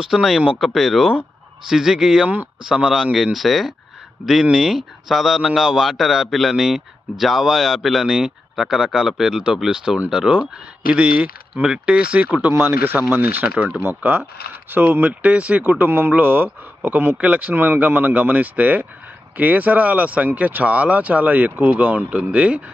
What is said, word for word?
చూస్తున్న ఈ మొక్క పేరు సిజిగియం సమరాంగెన్సే. దీన్ని సాధారణంగా వాటర్ యాపిల్ అని, జావా యాపిల్ అని రకరకాల పేర్లతో పిలుస్తూ ఉంటారు. ఇది మిర్టేసి కుటుంబానికి సంబంధించినటువంటి మొక్క. సో మిర్టేసి కుటుంబంలో ఒక ముఖ్య లక్షణంగా మనం గమనిస్తే కేసరాల సంఖ్య చాలా చాలా ఎక్కువగా ఉంటుంది.